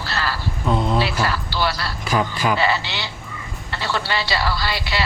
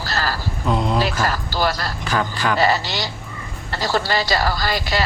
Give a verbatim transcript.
ค่ะเลขสามตัวนะครับครับแต่อันนี้อันนี้คุณแม่จะเอาให้แค่